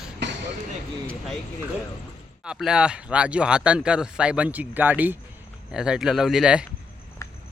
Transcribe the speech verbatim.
आपल्या राजू हातानकर साहेबांची गाडी या साईडला लावलेली आहे.